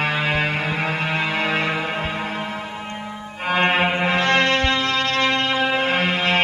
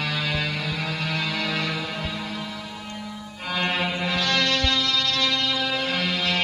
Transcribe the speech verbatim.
(no speech)